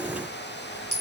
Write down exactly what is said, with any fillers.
(no speech)